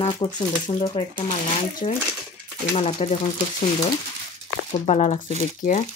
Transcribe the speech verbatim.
না খুব সুন্দর সুন্দর কয়েকটা মালা আনছে এই মালাটা দেখুন খুব সুন্দর খুব ভালো লাগছে দেখিয়া